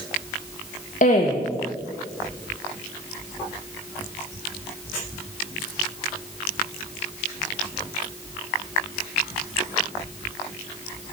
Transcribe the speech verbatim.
A.